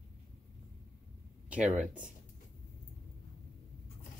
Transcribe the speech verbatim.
carrot,